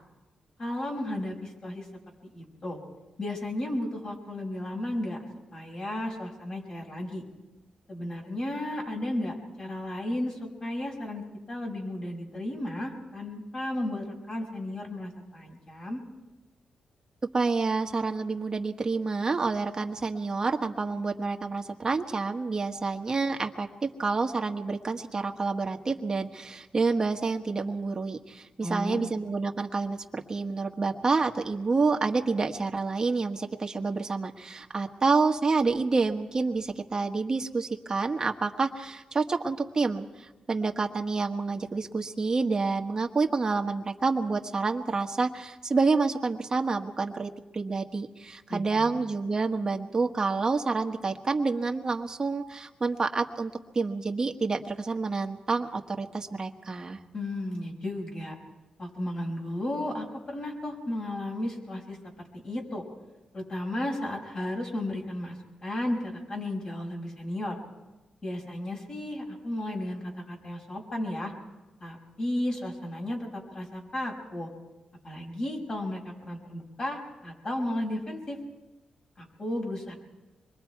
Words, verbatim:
Kalau menghadapi situasi seperti itu, biasanya butuh waktu lebih lama nggak supaya suasana cair lagi? Sebenarnya ada nggak cara lain supaya saran kita lebih mudah diterima tanpa membuat rekan senior merasa terancam? Supaya saran lebih mudah diterima oleh rekan senior tanpa membuat mereka merasa terancam, biasanya efektif kalau saran diberikan secara kolaboratif dan dengan bahasa yang tidak menggurui. Misalnya Oh, bisa menggunakan kalimat seperti menurut Bapak atau Ibu, ada tidak cara lain yang bisa kita coba bersama? Atau saya ada ide, mungkin bisa kita didiskusikan apakah cocok untuk tim. Pendekatan yang mengajak diskusi dan mengakui pengalaman mereka membuat saran terasa sebagai masukan bersama, bukan kritik pribadi. Kadang gitu. juga membantu kalau saran dikaitkan dengan langsung manfaat untuk tim, jadi tidak terkesan menantang otoritas mereka. Hmm, ya juga. Waktu magang dulu, aku pernah tuh mengalami situasi seperti itu. Terutama saat harus memberikan masukan ke rekan yang jauh lebih senior. Biasanya sih aku mulai dengan kata-kata yang sopan ya, tapi suasananya tetap terasa kaku. Apalagi kalau mereka kurang terbuka atau malah defensif. Aku berusaha